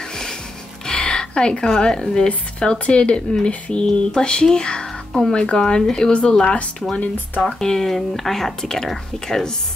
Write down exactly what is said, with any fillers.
I got this felted Miffy plushie. Oh my god, it was the last one in stock and I had to get her because